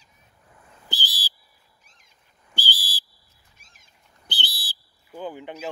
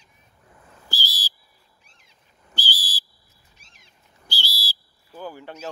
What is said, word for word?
Có vịnh Tân Châu.